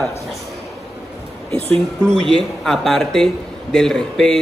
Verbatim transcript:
Eso incluye, aparte del respeto,